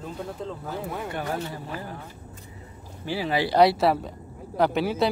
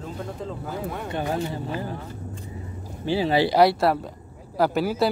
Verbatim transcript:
Nunca no te lo mueves. Cabal, no se mueve. Miren, ahí, ahí está. Apenas